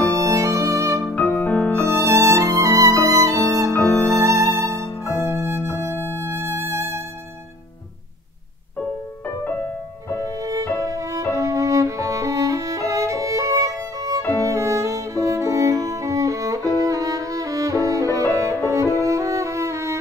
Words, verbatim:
(no speech)